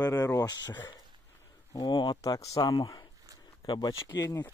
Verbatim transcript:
переросших. О, так само кабачки ніхто.